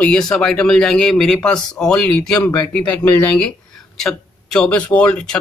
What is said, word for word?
तो ये सब आइटम मिल जाएंगे। मेरे पास ऑल लिथियम बैटरी पैक मिल जाएंगे, चौबीस वोल्ट